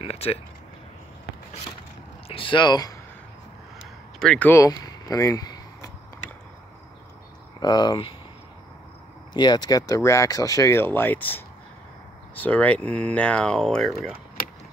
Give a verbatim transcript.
And that's it. So, it's pretty cool. I mean, um, yeah, it's got the racks. I'll show you the lights. So right now, here we go.